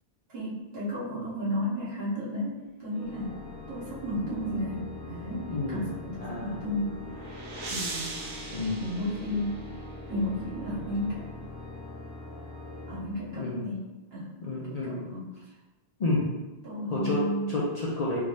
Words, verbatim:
Thì cái cậu cậu nó vừa nói về khá tự đấy. Tôi nghĩ là tôi sắp nổ tung gì đấy. Đấy, Ừm, cảm xúc của tôi sắp nổ à. tung. Ừm, vì một khi vì một khi ở bên cạnh ở bên cạnh cậu 음. thì ở ở bên 음 cạnh cậu 음. 음. tôi 어 저 저 저 거래